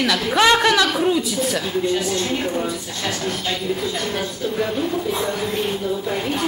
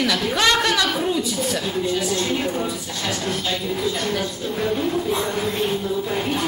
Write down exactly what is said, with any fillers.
Как она крутится?